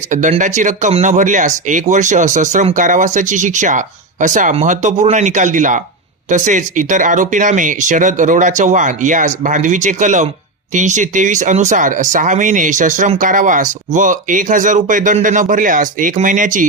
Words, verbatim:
दंडाची रक्कम न भरल्यास एक वर्ष सश्रम कारावासाची शिक्षा असा महत्त्वपूर्ण निकाल दिला। तसेच इतर आरोपीनामे शरद रोडा चव्हाण यास भांडवीचे कलम तीनशे तेवीस अनुसार सहा महिने सश्रम कारावास व एक हजार रुपये दंड न भरल्यास एक महिन्याची